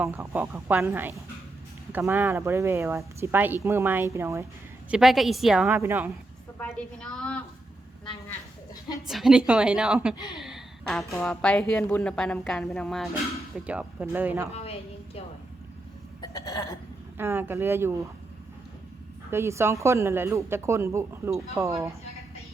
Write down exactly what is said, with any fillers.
ของเขาขอเขาควันให้ก็มาแล้วบริเวณว่าสิไปอีกมือไม้พี่น้องเลยสิไปกับอีเสี่ยวฮะพี่น้องสบายดีพี่น้องนั่งงะสวัสดีไหมน้องอ่าเพราะว่าไปเพื่อนบุญไปนำการไปนำมาเลยไปจอบเพิ่นเลยเนาะอ่าก็เรืออยู่เรืออยู่สองคนนั่นแหละลูกจะคนบุลูกพอ